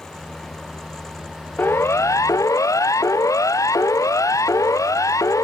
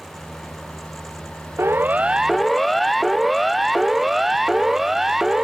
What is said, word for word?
(no speech)